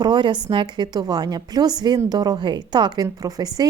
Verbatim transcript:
про рясне квітування. Плюс він дорогий. Так, він професійний.